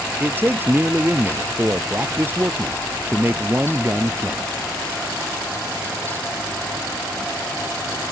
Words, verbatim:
It takes nearly a minute for a practiced workman to make one gun flank.